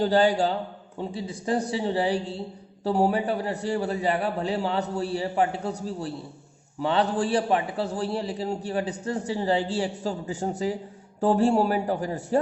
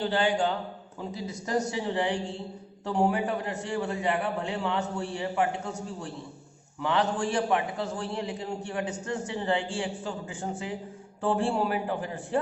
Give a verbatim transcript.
हो जाएगा, उनकी डिस्टेंस चेंज हो जाएगी तो मोमेंट ऑफ इनर्शिया बदल जाएगा। भले मास वही है, पार्टिकल्स भी वही हैं, मास वही है, पार्टिकल्स वही हैं, लेकिन उनकी अगर डिस्टेंस चेंज हो जाएगी एक्सिस ऑफ रोटेशन से तो भी मोमेंट ऑफ इनर्शिया